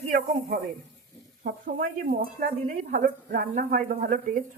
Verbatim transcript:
কীরকম হবে। সবসময় যে মশলা দিলেই ভালো রান্না হয় বা ভালো টেস্ট